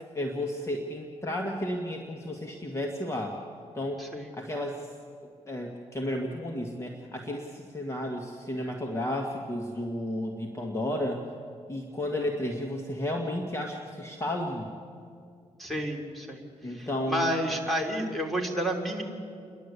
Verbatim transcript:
é você entrar naquele ambiente como se você estivesse lá. Então, Sim. aquelas. É, Cameron é muito bom nisso, né? Aqueles cenários cinematográficos do, de Pandora, e quando ele é três D, você realmente acha que você está ali. Sim, sim. Então, Mas aí eu vou te dar a minha